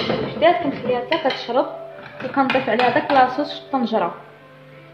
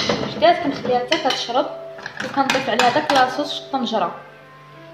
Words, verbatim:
وحدات كنخليها حتى كتشرب وكنضيف عليها داك لاصوص الطنجره.